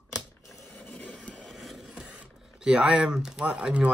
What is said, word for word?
So yeah, I am, well, I, you know,